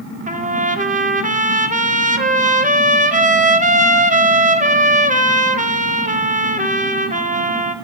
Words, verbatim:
(no speech)